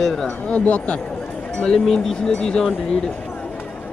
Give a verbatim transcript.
బొక్క మళ్ళీ మేము తీసిందే తీసామంటాడు వీడు.